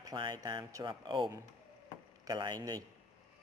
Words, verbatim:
apply តាម ច្បាប់ Ohm កន្លែងនេះ